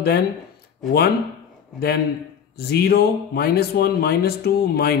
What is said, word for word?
then one, then zero, minus one, minus two, minus